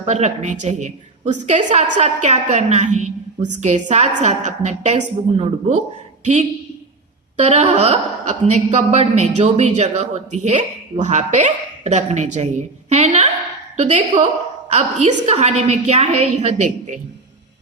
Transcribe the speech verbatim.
पर रखने चाहिए। उसके साथ साथ क्या करना है, उसके साथ साथ अपना टेक्स्ट बुक नोटबुक ठीक तरह अपने कबर्ड में जो भी जगह होती है वहां पे रखने चाहिए, है ना। तो देखो अब इस कहानी में क्या है यह देखते हैं।